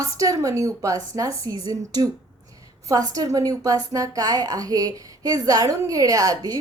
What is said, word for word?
Faster मनी उपासना season two. Faster मनी उपासना काय आहे हे जाणून घेण्याआधी